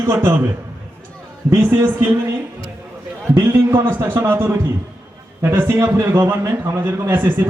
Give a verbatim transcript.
করতে হবে BCS কিলমিনি building construction authority, এটা সিঙ্গাপুরের গভর্নমেন্ট। আমরা যেরকম এসএসসি